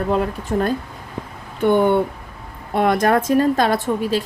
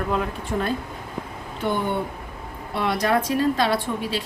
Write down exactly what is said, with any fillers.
বলার কিছু নাই। তো যারা চিনেন তারা ছবি দেখে